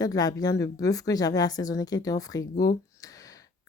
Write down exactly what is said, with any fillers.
c'était de la viande de bœuf que j'avais assaisonnée qui était au frigo.